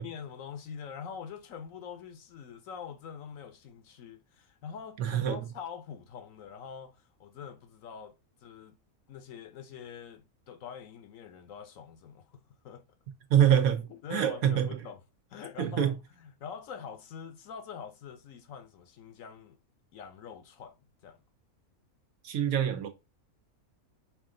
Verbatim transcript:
念什么东西的，然后我就全部都去试，虽然我真的都没有兴趣，然后都超普通的，然后我真的不知道就是那些那些短影音里面的人都在爽什么，真的完全不懂。然后然后最好吃吃到最好吃的是一串什么新疆羊肉串这样，新疆羊肉。